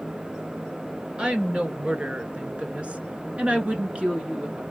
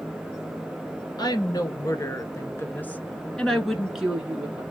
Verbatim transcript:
I'm no murderer, thank goodness, and I wouldn't kill you if I